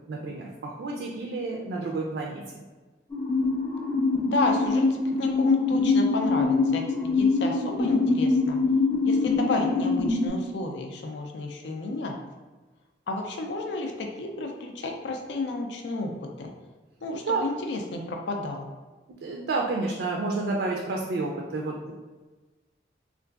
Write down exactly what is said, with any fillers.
например, в походе или на другой планете. Да, служить пикнику точно понравится. Экспедиция особо интересна, если добавить необычные условия, их же можно еще и менять. А вообще можно ли в такие игры включать простые научные опыты? Ну, чтобы Да, интерес не пропадал. д- да, конечно, можно добавить простые опыты. Вот